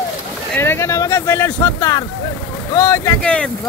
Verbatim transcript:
এখানে আমাকে জেলের সর্দার ওই দেখেন